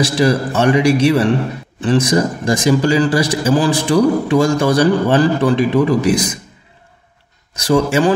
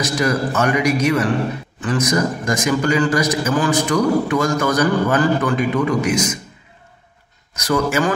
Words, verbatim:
interest already given means the simple interest amounts to twelve thousand one hundred twenty-two rupees. So amount